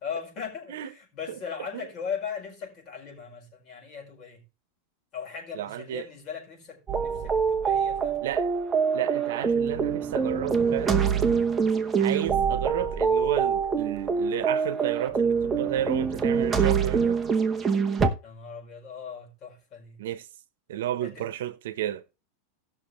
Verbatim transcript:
اه ف- بس لو عندك هوايه بقى نفسك تتعلمها مثلا، يعني ايه هتبقى ايه؟ او حاجه لو مثاليه عندي، بالنسبه لك نفسك نفسك تبقى هي، فاهم؟ لا لا، انت عارف اللي انا نفسي اجربه فعلا. عايز اجرب اللي هو ال- اللي عارف الطيارات اللي بتبقى طايره وانت تعمل ريكفري. يا نهار ابيض، اه التحفه دي. نفسي اللي هو هت... بالباراشوت كده.